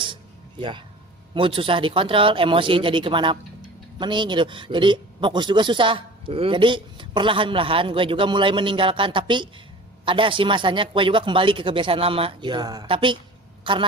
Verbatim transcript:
Ya. Mood susah dikontrol, emosi hmm. jadi kemana mending gitu. Hmm. Jadi fokus juga susah. Hmm. Jadi perlahan-lahan gue juga mulai meninggalkan, tapi ada sih masanya gue juga kembali ke kebiasaan lama gitu. Ya. Tapi karena